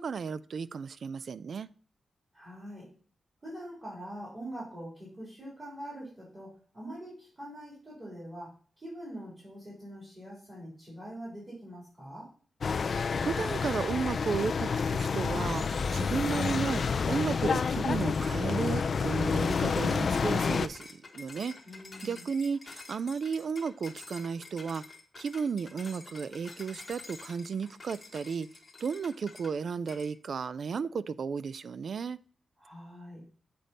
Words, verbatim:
から選ぶといいかもしれませんね。はい。普段から音楽を聴く習慣がある人とあまり聴かない人とでは気分の調節のしやすさに違いは出てきますか？普段から音楽をよく聴く人は、自分なりの音楽で気分を変えるっていうやり方がしやすいですよね。うーん。逆にあまり音楽を聴かない人は、気分に音楽が影響したと感じにくかったり、どんな曲を選んだらいいか悩むことが多いでしょうね。はい。